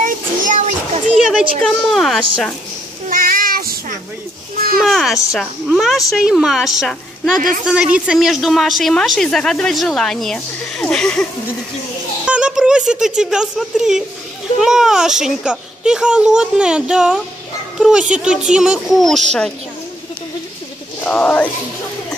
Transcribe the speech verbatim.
Девочка. Девочка Маша. Маша. Маша. Маша и Маша. Надо Маша. Остановиться между Машей и Машей и загадывать желание. Она просит у тебя, смотри. Машенька, ты холодная, да? Просит у Тимы кушать.